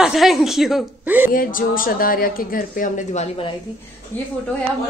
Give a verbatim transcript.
Thank you. ये जो श्रद्धा आर्या के घर पे हमने दिवाली बनाई थी, ये फोटो है। अब